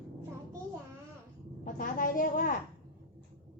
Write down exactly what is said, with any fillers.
ภาษาไทยเรียกว่า